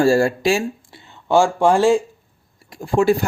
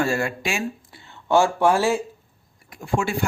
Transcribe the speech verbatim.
हो जाएगा टेन और पहले फोर्टी फाइव